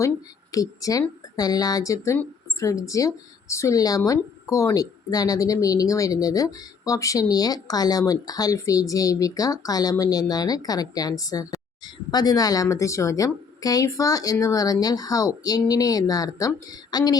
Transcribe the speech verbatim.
Kitchen, സല്ലാജത്തുൻ fridge, സുല്ലമുൻ കോണി. ഇതാണ് അതിൻ്റെ മീനിങ് വരുന്നത്. ഓപ്ഷൻ എ കലമുൻ ഹൽഫി ജൈബിക കലമുൻ എന്നാണ് കറക്റ്റ് ആൻസർ. പതിനാലാമത്തെ ചോദ്യം, കൈഫ എന്ന് പറഞ്ഞാൽ ഹൗ, എങ്ങനെ എന്ന അർത്ഥം. അങ്ങനെ